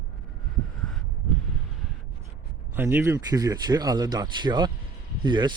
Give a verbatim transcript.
A nie wiem, czy wiecie, ale Dacia jest